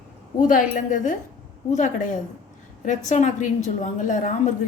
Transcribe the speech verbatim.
ஊதா இல்லைங்கிறது ஊதா கிடையாது, ரெக்ஸோனா க்ரீன் சொல்லுவாங்கள்ல, ராமர் கிரீன்.